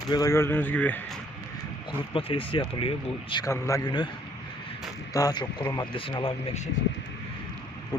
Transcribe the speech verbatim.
Burada gördüğünüz gibi kurutma tesisi yapılıyor. Bu çıkan lagünü daha çok kuru maddesini alabilmek için.